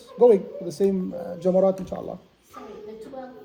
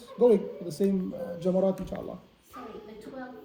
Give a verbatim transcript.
going to the same uh, Jamarat, inshallah.